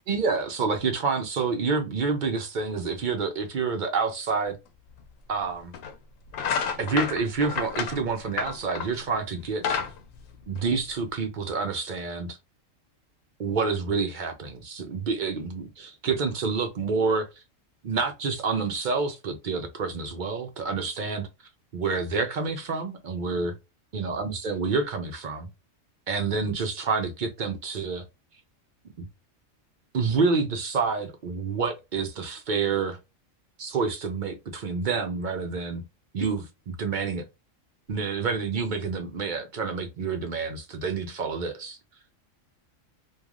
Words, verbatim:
Yeah, so, like, you're trying so your your biggest thing is if you're the if you're the outside, um if you're the if you're the if you're the one from the outside, you're trying to get these two people to understand what is really happening, s be eh, b get them to look more not just on themselves, but the other person as well, to understand where they're coming from and where you know, understand where you're coming from, and then just trying to get them to really decide what is the fair choice to make between them rather than you demanding it n rather than you making them ma trying to make your demands that they need to follow this.